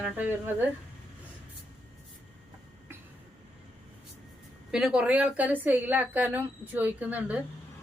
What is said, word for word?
എന്നിട്ട് വരുന്നത് പിന്നെ കുറെ ആൾക്കാർ സെയിലാക്കാനും ചോദിക്കുന്നുണ്ട്.